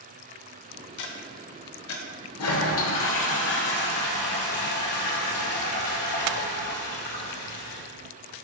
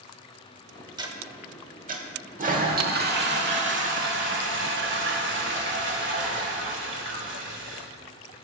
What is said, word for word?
(no speech)